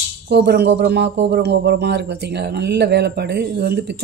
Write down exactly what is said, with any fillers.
கோபுரம் கோபுரமாக கோபுரம் கோபுரமாக இருக்குது பார்த்தீங்களா, நல்ல வேலைப்பாடு. இது வந்து பித்த